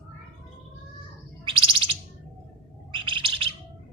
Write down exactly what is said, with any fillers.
(no speech)